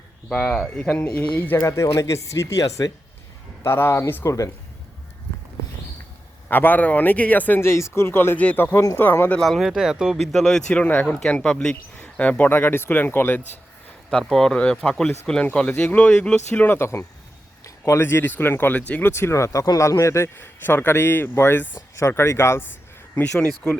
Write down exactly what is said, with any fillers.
বা এখানে এই জায়গাতে অনেকের স্মৃতি আছে, তারা মিস করবেন। আবার অনেকেই আছেন যে স্কুল কলেজে, তখন তো আমাদের লালমনিরহাটে এত বিদ্যালয় ছিল না, এখন can public, বর্ডারঘাট school and college, তারপর ফাকুল স্কুল অ্যান্ড কলেজ, এগুলো এগুলো ছিল না তখন। কলেজিয়েট স্কুল অ্যান্ড কলেজ এগুলো ছিল না তখন। লালমনিরহাটে সরকারি বয়েজ, সরকারি গার্লস, মিশন স্কুল